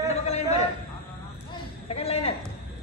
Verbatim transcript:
Second line.